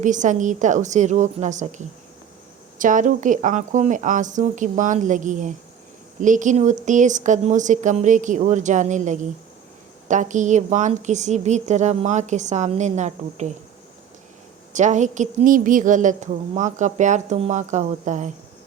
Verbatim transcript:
भी संगीता उसे रोक न सकी। चारू के आंखों में आंसुओं की बांध लगी है, लेकिन वो तेज़ कदमों से कमरे की ओर जाने लगी ताकि ये बांध किसी भी तरह माँ के सामने ना टूटे। चाहे कितनी भी गलत हो, माँ का प्यार तो माँ का होता है।